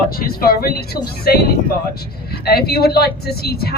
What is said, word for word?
for a really tall sailing barge. Uh, if you would like to see